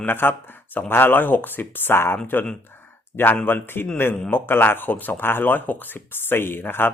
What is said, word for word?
นะครับสองพันห้าร้อยหกสิบสามจนยันวันที่หนึ่งมกราคมสองพันห้าร้อยหกสิบสี่นะครับ